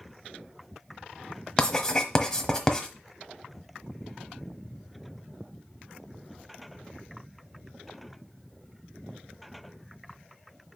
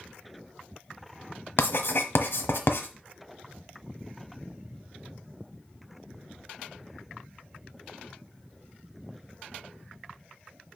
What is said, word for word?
(no speech)